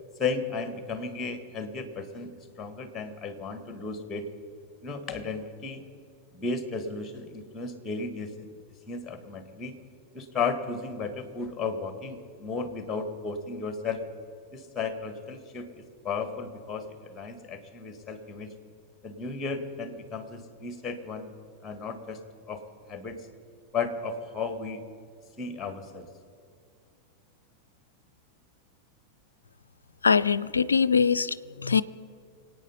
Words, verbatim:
saying I'm becoming a healthier person is stronger than I want to lose weight. You know, identity based resolution influence daily deci- decisions automatically. You start choosing better food or walking more without forcing yourself. This psychological shift is powerful because it aligns action with self image. The new year then becomes a reset one, uh, not just of habits, but of how we see ourselves. Identity based thing